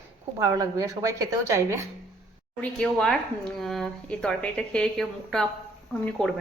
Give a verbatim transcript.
খুব ভালো লাগবে, সবাই খেতেও চাইবে। উনি কেউ আর এই তরকারিটা খেয়ে কেউ মুখটা এমনি করবে।